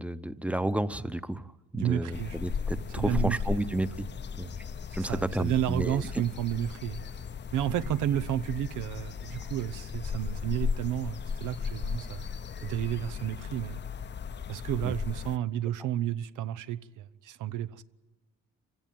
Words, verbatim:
De de de l'arrogance du coup, Du de mépris, d'aller peut-être ça trop vient du franchement, mépris. oui, du mépris. Ouais. Je me serais Ça pas ça permis, vient de mais l'arrogance ou une forme de mépris. Mais en fait, quand elle me le fait en public, heu, du coup, heu, c'est ça me ça m'irrite tellement, heu, c'est là que j'ai tendance à à dériver vers ce mépris, mais parce que, voilà, ouais. je me sens un bidochon au milieu du supermarché qui, heu, qui se fait engueuler par ça.